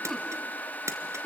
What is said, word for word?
(no speech)